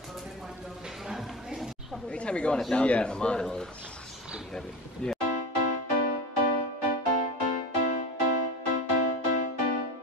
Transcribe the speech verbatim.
Every time you're going a thousand yeah. a mile, it's pretty heavy. Yeah.